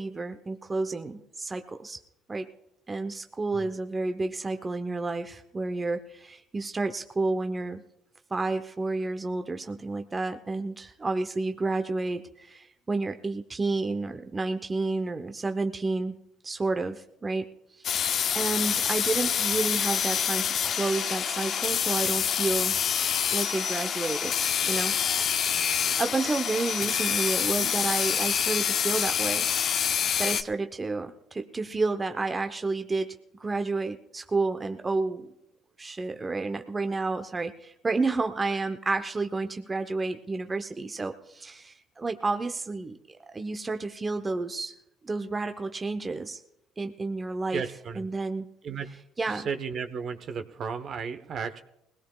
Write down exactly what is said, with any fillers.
believer in closing cycles, right? And school is a very big cycle in your life where you're you start school when you're five, four years old or something like that, and obviously you graduate when you're eighteen or nineteen or seventeen, sort of, right? And I didn't really have that time to close that cycle, so I don't feel like I graduated, you know? Up until very recently, it was that I, I started to feel that way. That I started to, to, to feel that I actually did graduate school and oh shit, right now, right now, sorry, right now I am actually going to graduate university. So like obviously you start to feel those those radical changes in, in your Yeah, it's life. funny. And then You meant you yeah, said you never went to the prom. I, I actually